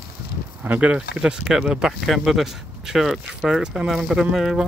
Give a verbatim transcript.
I'm going to just get the back end of this church first and then I'm going to move on.